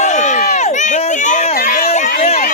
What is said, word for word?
Vâng kia, vâng kia.